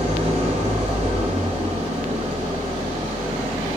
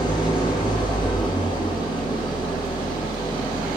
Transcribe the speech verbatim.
(no speech)